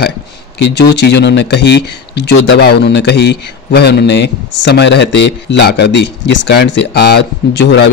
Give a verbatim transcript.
है कि जो चीज़ उन्होंने कही, जो दवा उन्होंने कही, वह उन्होंने समय रहते ला कर दी, जिस कारण से आज जोहरा